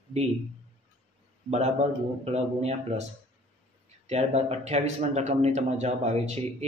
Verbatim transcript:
D बराबर गुण्या plus. त्यारबाद अठावीस में रकम ने तमारो जवाब आवे छे